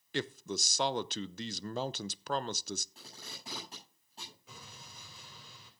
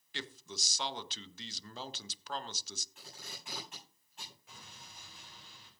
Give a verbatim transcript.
if the solitude these mountains promised us